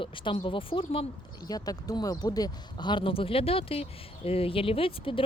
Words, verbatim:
Штамбова форма, я так думаю, буде гарно виглядати. Ялівець під